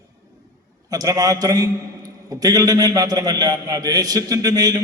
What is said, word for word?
അത്രമാത്രം കുട്ടികളുടെ മേൽ മാത്രമല്ല ദേശത്തിൻ്റെ മേലും